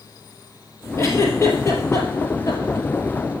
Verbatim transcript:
Ha ha ha ha!